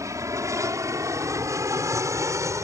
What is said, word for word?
(no speech)